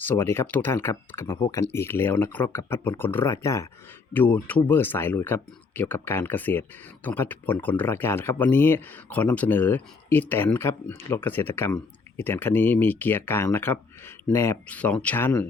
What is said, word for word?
สวัสดีครับทุกท่านครับกลับมาพบกันอีกแล้วนะครับกับพัฒพลคนรากหญ้ายูทูบเบอร์สายลุยครับเกี่ยวกับการเกษตรต้องพัฒพลคนรากหญ้านะครับวันนี้ขอนำเสนออีแตนครับรถเกษตรกรรมอีแตนคันนี้มีเกียร์กลางนะครับแนบสองชั้น